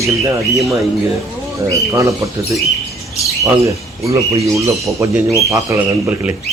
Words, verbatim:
தான் அதிகமாக இங்கே காணப்பட்டது. வாங்க உள்ளே போய் உள்ளே கொஞ்சம் கொஞ்சமாக பார்க்கலாம் நண்பர்களே.